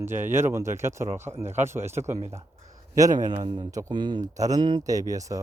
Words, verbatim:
이제 여러분들 곁으로 갈 수가 있을 겁니다. 여름에는 조금 다른 때에 비해서